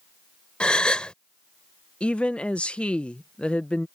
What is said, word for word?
Even as he that had been